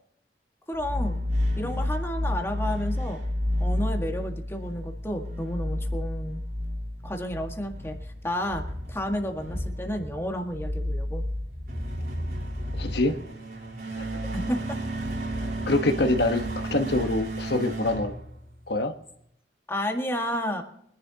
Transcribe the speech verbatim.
그럼 이런 걸 하나하나 알아가면서 언어의 매력을 느껴보는 것도 너무너무 좋은 과정이라고 생각해. 나 다음에 너 만났을 때는 영어로 한번 이야기해 보려고. 굳이 그렇게까지 나를 극단적으로 구석에 몰아넣을 거야? 아니야.